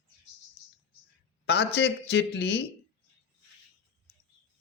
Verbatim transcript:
પાંચેક જેટલી